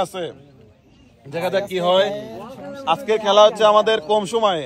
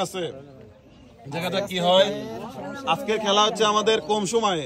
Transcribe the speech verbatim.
আছে। দেখা যাক কি হয়। আজকে খেলা হচ্ছে আমাদের কম সময়ে।